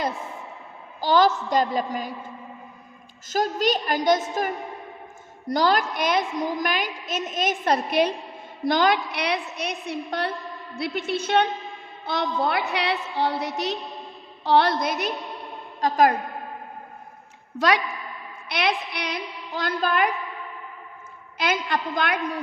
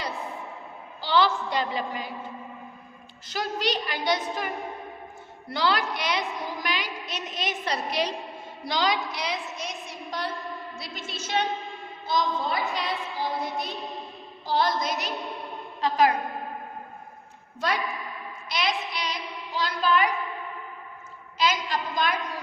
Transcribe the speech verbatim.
of development should be understood not as movement in a circle, not as a simple repetition of what has already already occurred, but as an onward and upward movement.